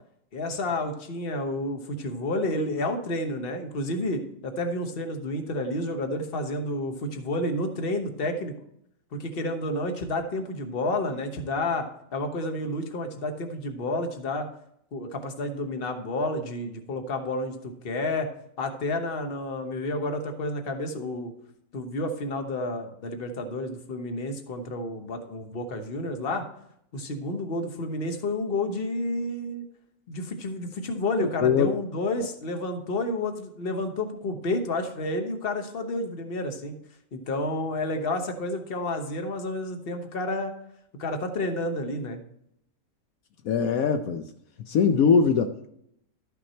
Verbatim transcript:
essa altinha, o futevôlei, ele é um treino, né? Inclusive, eu até vi uns treinos do Inter ali, os jogadores fazendo futevôlei no treino técnico, porque querendo ou não, te dá tempo de bola, né? Te dá, é uma coisa meio lúdica, mas te dá tempo de bola, te dá a capacidade de dominar a bola, de, de colocar a bola onde tu quer. Até, na, na, me veio agora outra coisa na cabeça, o, tu viu a final da, da Libertadores do Fluminense contra o, o Boca Juniors lá? O segundo gol do Fluminense foi um gol de de, fute, de futevôlei, o cara uhum. deu um dois, levantou e o outro levantou com o peito, acho, pra ele, e o cara só deu de primeira, assim. Então é legal essa coisa porque é um lazer, mas ao mesmo tempo o cara, o cara tá treinando ali, né? É, pois, sem dúvida.